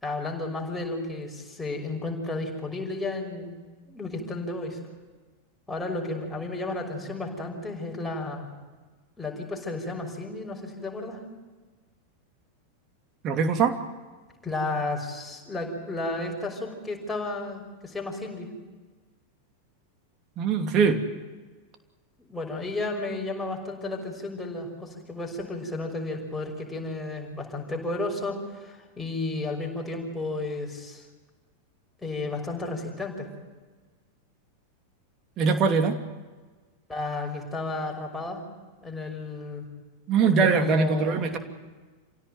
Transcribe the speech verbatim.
hablando más de lo que se encuentra disponible ya en lo que está en The Voice. Ahora lo que a mí me llama la atención bastante es la, la tipa esa que se llama Cindy, no sé si te acuerdas. ¿Lo que cosa? Las, la, la, esta sub que estaba, que se llama Cindy. Mm, sí. Bueno, ella me llama bastante la atención de las cosas que puede hacer porque se nota que el poder que tiene es bastante poderoso y al mismo tiempo es eh, bastante resistente. ¿Ella cuál era? La que estaba rapada en el... Mm, ya, ya, ya, control, me está